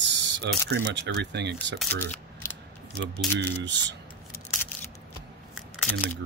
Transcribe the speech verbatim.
Uh, pretty much everything except for the blues and the